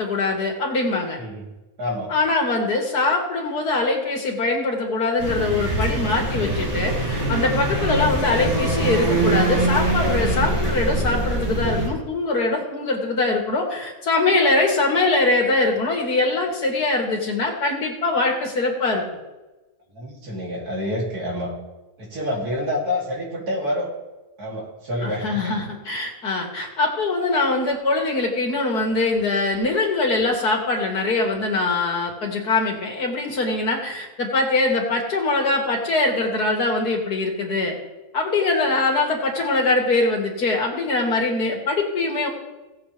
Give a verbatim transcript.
கூடாது அப்படிம்பாங்க. ம். ஆமா. ஆனா வந்து சாப்பிடும்போது அலைபேசி பயன்படுத்தக்கூடாதுங்கிறத ஒரு படி மாத்தி வச்சுட்டு, அந்த பக்கத்துலலாம் வந்து அலைபேசி இருக்கக்கூடாது. சாப்பாடுற சாப்பிடுற இடம் சாப்பிடுறதுக்கு தான் இருக்கணும். தூங்குற இடம் தூங்குறதுக்கு தான் இருக்கணும். சமையலறை சமையலறையா தான் இருக்கணும். இது எல்லாம் சரியா இருந்துச்சுன்னா, கண்டிப்பா வாழ்க்கை சிறப்பா இருக்கும். நல்லா சொன்னீங்க. அது இயற்கை. ஆமா. நிச்சயமா அப்படி இருந்தா தான் சரிப்பட்டே வரும். ஆமா. சொல்லுங்க. ஆ அப்போ வந்து நான் வந்து குழந்தைங்களுக்கு இன்னொன்னு வந்து இந்த நிறங்கள் எல்லாம் சாப்பாடுல நெறைய வந்து நான் கொஞ்சம் காமிப்பேன். எப்படின்னு சொன்னீங்கன்னா, "இத பாத்தியா இந்த பச்சை மொளகா பச்சையா இருக்கிறதுனால தான் வந்து இப்படி இருக்குது. அப்படிங்கிறதுனால அதனால தான் பச்சை மிளகான்னு பேர் வந்துச்சு." அப்படிங்கிற மாரி நெ படிப்பையுமே